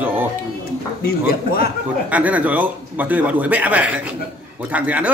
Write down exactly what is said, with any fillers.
Rồi đi đẹp quá. Thôi, ăn thế là rồi, bà Tươi bảo đuổi mẹ về đấy. Một thằng thì ăn ớt.